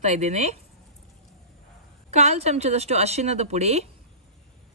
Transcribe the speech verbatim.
ಇದ್ದೀನಿ. ಕಾಲ್ ಚಮಚದಷ್ಟು ಅರಿಶಿಣದ ಪುಡಿ,